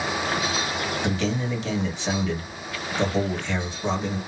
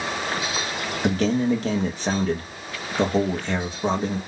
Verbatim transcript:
Again and again it sounded, the whole air throbbing